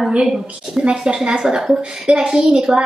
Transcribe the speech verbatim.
Donc le maquillage finale soit d'un coup, vérifie, nettoie,